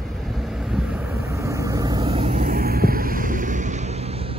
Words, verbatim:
(no speech)